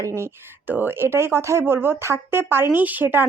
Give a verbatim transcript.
পারিনি। তো এটাই কথাই বলবো, থাকতে পারিনি সেটা